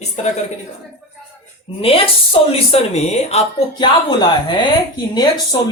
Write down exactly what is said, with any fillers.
इस तरह करके निकाल। नेक्स्ट सॉल्यूशन में आपको क्या बोला है कि नेक्स्ट